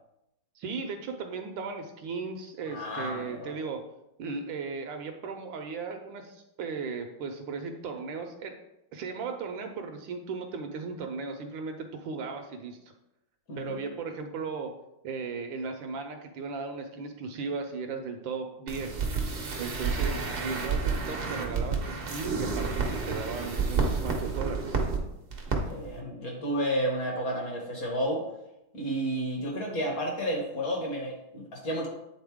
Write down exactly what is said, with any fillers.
Sí, de hecho también daban skins, este, te Ah, digo, l- eh, había promo, había algunas, eh, pues se podría decir torneos, eh, se llamaba torneo, pero recién tú no te metías a un torneo, simplemente tú jugabas y listo. Pero había, ujú. por ejemplo, eh, en la semana que te iban a dar una skin exclusiva si eras del top diez. Entonces, si llegabas al top, te regalaban tu skin y aparte, pues te daban unos cuantos dólares. Qué bien. Yo tuve una época también del C S G O y yo creo que aparte del juego que me hacía mucho